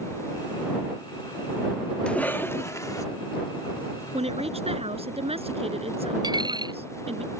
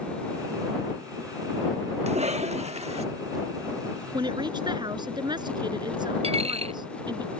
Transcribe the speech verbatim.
When it reached the house, it domesticated itself at once, and be